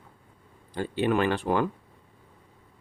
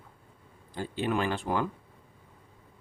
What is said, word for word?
n minus one